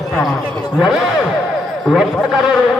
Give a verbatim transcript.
Wow, what a